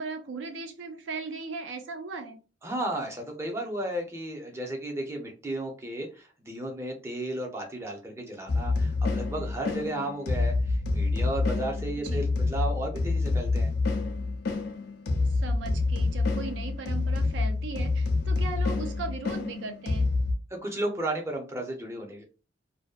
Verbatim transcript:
परंपरा पूरे देश में भी फैल गई है, ऐसा हुआ है? हाँ, ऐसा तो कई बार हुआ है कि जैसे कि देखिए मिट्टियों के दियों में तेल और बाती डाल कर के जलाना अब लगभग हर जगह आम हो गया है। मीडिया और बाजार से ये जी, तेल बदलाव और भी तेज़ी से फैलते हैं। समझ गई। जब कोई नई परंपरा फैलती है, तो क्या लोग उसका विरोध भी करते हैं? अ, कुछ लोग पुरानी परंपरा से जुड़े होने